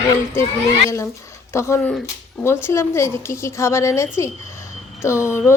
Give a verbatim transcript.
বলতে ভুলে গেলাম, তখন বলছিলাম যে এই যে কী কী খাবার এনেছি। তো